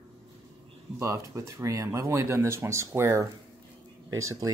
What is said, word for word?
buffed with three M. I've only done this one square, basically.